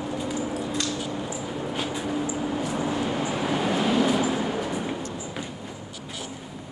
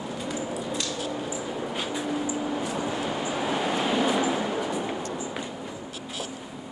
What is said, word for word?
(no speech)